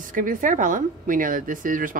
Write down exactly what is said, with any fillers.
This is going to be the cerebellum. We know that this is responsible